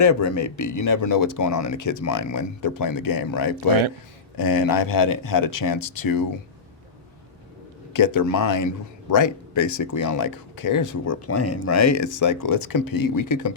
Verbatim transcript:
whatever it may be. You never know what's going on in a kid's mind when they're playing the game, right? But right. And I've had had a chance to get their mind right, basically, on like, who cares who we're playing, right? It's like, let's compete. We could compete.